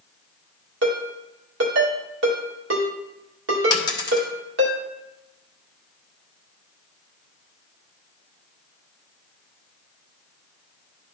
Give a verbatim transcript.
(no speech)